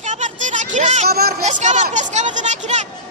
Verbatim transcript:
Kabar tu nak kira. Kabar, kabar, kabar tu nak kira.